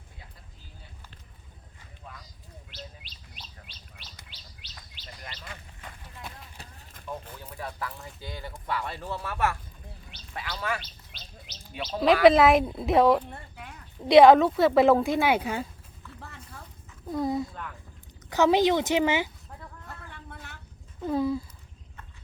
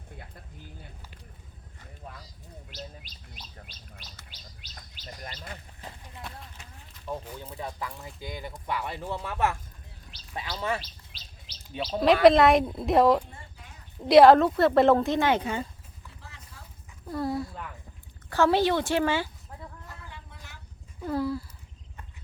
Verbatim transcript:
ขยับสักทีเนี่ยวางหูไปเลยเนี่ยจะมาไม่เป็นไรมั้งโอ้โหยังไม่ได้ตังค์มาให้เจ๊เลยเขาฝากไว้นู้นมาป่ะไปเอามาเดี๋ยวเขาไม่เป็นไรเดี๋ยวเดี๋ยวเอาลูกเผือกไปลงที่ไหนคะที่บ้านเขาอืมเขาไม่อยู่ใช่ไหมอืม